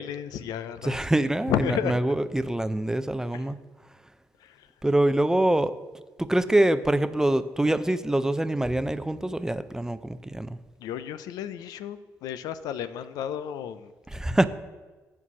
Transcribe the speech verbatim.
y agarra. Mira, me, me hago irlandés a la goma. Pero y luego, ¿tú crees que, por ejemplo, tú y Amsis, los dos se animarían a ir juntos o ya de plano como que ya no? Yo, yo sí le he dicho, de hecho hasta le he mandado